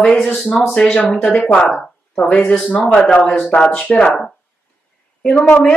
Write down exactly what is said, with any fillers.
talvez isso não seja muito adequado. Talvez isso não vai dar o resultado esperado. E no momento